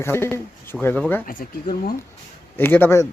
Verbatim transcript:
খালি শুকাই যাবো গা। আচ্ছা কি করবো এই গেটাপে